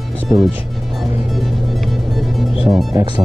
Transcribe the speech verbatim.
spillage. So excellent.